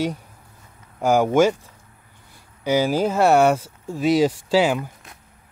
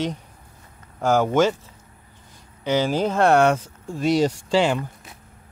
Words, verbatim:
uh, width, and it has the stem